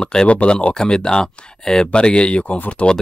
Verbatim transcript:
qaybo badan oo kamid ah bariga iyo koonfurta